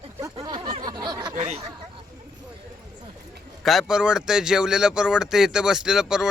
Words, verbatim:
काय परवडतंय? जेवलेलं परवडतंय, इथं बसलेलं परवडतंय.